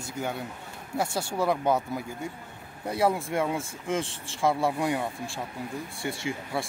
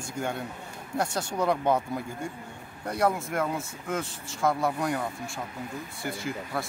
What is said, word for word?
Fiziklərin nəticəsi olaraq bağlıma gedib və yalnız və yalnız öz çıxarlarından yaratılmış addımdır seçki prosesi.